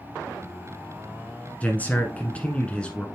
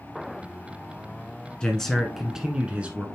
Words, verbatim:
Genseric continued his work